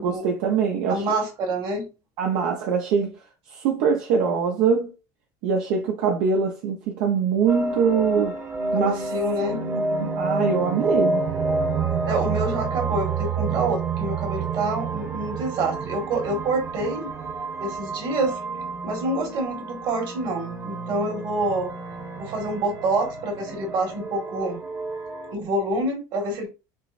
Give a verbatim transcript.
Gostei também. A achei... máscara, né? A máscara. Achei super cheirosa. E achei que o cabelo, assim, fica muito... macio, né? Ai, eu amei. É, o meu já acabou. Eu vou ter que comprar outro, porque meu cabelo tá um, um desastre. Eu, eu cortei esses dias, mas não gostei muito do corte, não. Então eu vou, vou fazer um botox pra ver se ele baixa um pouco o volume, pra ver se ele